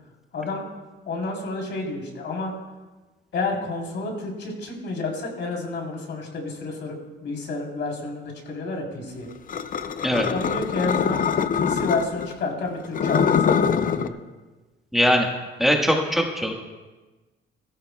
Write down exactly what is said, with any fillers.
Adam ondan sonra da şey diyor işte, ama eğer konsola Türkçe çıkmayacaksa en azından bunu sonuçta bir süre sonra bilgisayar versiyonunda çıkarıyorlar ya P C'ye. Evet. Adam diyor ki en azından P C versiyonu çıkarken bir Türkçe algısı. Yani evet, çok çok çok.